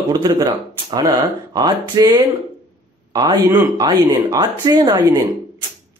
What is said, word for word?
கொடுத்திருக்கிறான். ஆனா ஆற்றேன் ஆயினும் ஆயினேன் ஆற்றேன் ஆயினேன்